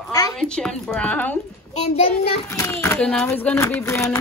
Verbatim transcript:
Orange and brown. And then uh, so now it's gonna be Brianna